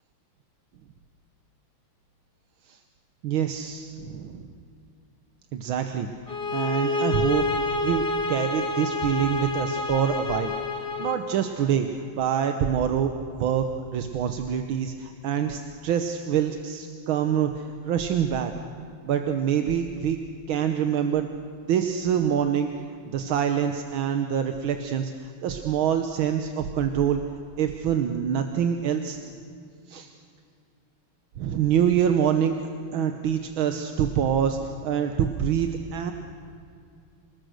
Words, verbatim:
Yes, exactly. And I hope we carry this feeling with us for a while. Not just today, by tomorrow, work, responsibilities, and stress will s- come rushing back. But maybe we can remember this morning the silence and the reflections, the small sense of control, if nothing else. New Year morning uh, teach us to pause, uh, to breathe, and